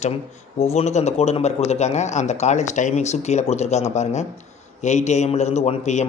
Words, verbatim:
ஒவ்வொன்றுக்கும் அந்த கோடு நம்பர் கொடுத்துருக்காங்க. அந்த காலேஜ் டைமிங்ஸும் கீழே கொடுத்துருக்காங்க பாருங்கள். Eight ஏஎம்லேருந்து one PM